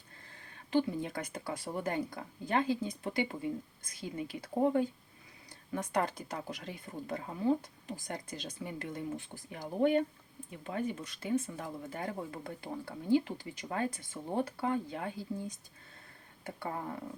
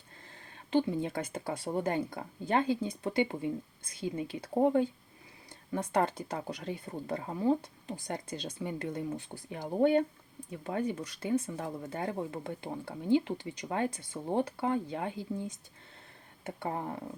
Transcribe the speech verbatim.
Тут мені якась така солоденька ягідність, по типу він східний квітковий. На старті також грейпфрут, бергамот, у серці жасмин, білий мускус і алоє, і в базі бурштин, сандалове дерево і бобай тонка. Мені тут відчувається солодка ягідність, така